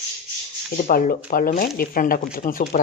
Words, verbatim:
இது பல்லு பல்லுமே டிஃப்ரெண்ட்டாக கொடுத்துருக்கோம். சூப்பராக